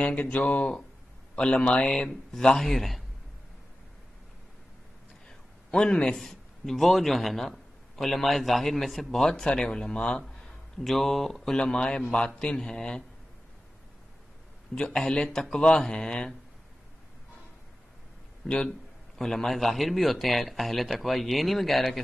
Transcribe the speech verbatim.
हैं कि जो उलमाए ज़ाहिर हैं उनमें वो जो है ना, उलमाए ज़ाहिर में से बहुत सारे उलमा जो उलमाए बातिन हैं, जो अहले तकवा हैं, जो उलमाए ज़ाहिर भी होते हैं अहले तकवा, ये नहीं मैं कह रहा कि